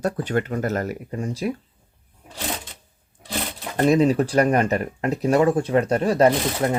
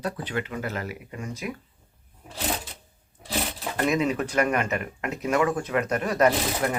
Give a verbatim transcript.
కూర్చోబెట్టుకుంటూ వెళ్ళాలి. ఇక్కడ నుంచి అందుకే దీన్ని కుచ్చలంగా అంటారు. అంటే కింద కూడా కూర్చోబెడతారు, దాన్ని కుచ్చలంగా